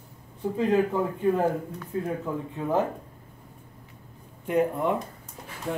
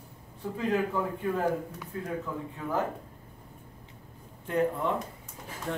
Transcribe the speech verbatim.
superior collicular, inferior collicular, they are